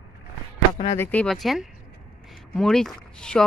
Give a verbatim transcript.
আপনারা দেখতেই পাচ্ছেন মরিচ